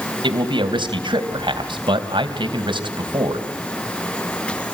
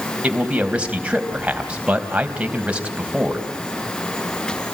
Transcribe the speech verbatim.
It will be a risky trip, perhaps, but I've taken risks before.